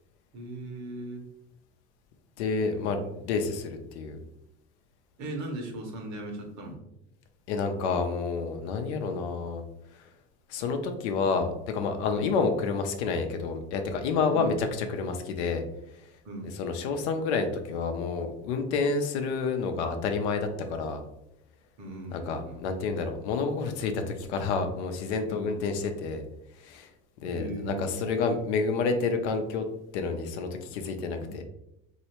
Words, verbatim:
えー、で、まあ、レースするっていう。えー、なんで小さんで辞めちゃったの？え、なんかもう、何やろな。その時は、てかまあ、あの、今も車好きなんやけど、いや、てか今はめちゃくちゃ車好きで、で、うん。その小さんぐらいの時はもう運転するのが当たり前だったから、うん。うん。なんか、なんて言うんだろう、物心ついた時からもう自然と運転してて、で、なんかそれが恵まれてる環境ってのにその時気づいてなくて。